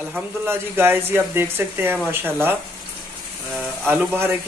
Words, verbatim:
अल्हम्दुलिल्लाह जी गाइस, ये आप देख सकते हैं माशाल्लाह आलू बुखारे की